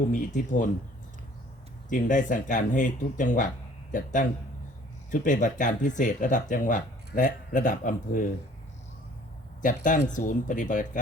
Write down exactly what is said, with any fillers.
ผู้มีอิทธิพลจึงได้สั่งการให้ทุกจังหวัดจัดตั้งชุดปฏิบัติการพิเศษระดับจังหวัดและระดับอำเภอจัดตั้งศูนย์ปฏิบัติการ